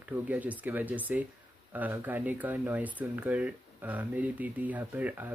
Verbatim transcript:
हो गया, जिसकी वजह से गाने का नॉइज़ सुनकर मेरी दीदी यहाँ पर आ